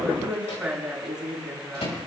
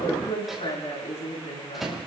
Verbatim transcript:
Where do you find that? Is it in the